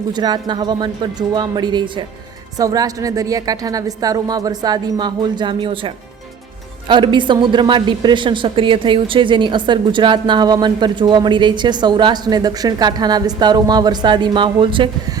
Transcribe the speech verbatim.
ગુજરાતના હવામાન પર જોવા મળી રહી છે। સૌરાષ્ટ્ર અને દરિયાકાંઠાના વિસ્તારોમાં વરસાદી માહોલ જામ્યો છે। અરબી સમુદ્રમાં ડિપ્રેશન સક્રિય થયું છે, જેની અસર ગુજરાતના હવામાન પર જોવા મળી રહી છે। સૌરાષ્ટ્ર અને દક્ષિણ કાંઠાના વિસ્તારોમાં વરસાદી માહોલ છે।